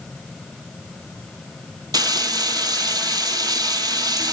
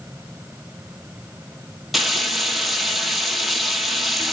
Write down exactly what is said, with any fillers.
(no speech)